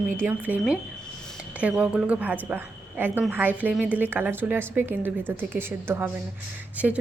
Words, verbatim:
Medium ফ্লেমে ঠেকুয়াগুলোকে ভাজবা। একদম high ফ্লেমে দিলে কালার চলে আসবে কিন্তু ভেতর থেকে সেদ্ধ হবে না। সেই